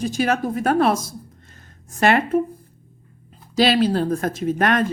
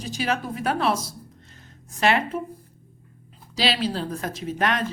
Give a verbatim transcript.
de tirar dúvida nosso, certo? Terminando essa atividade,